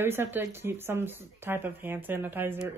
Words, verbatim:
I always have to keep some type of hand sanitizer